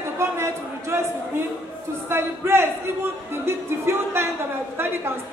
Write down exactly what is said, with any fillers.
To come here to rejoice with me, to celebrate even the, the few times that my study can